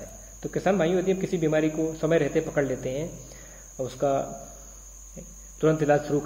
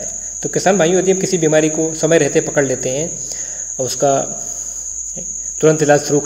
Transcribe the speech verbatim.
तो किसान भाइयों, यदि हम किसी बीमारी को समय रहते पकड़ लेते हैं और उसका तुरंत इलाज शुरू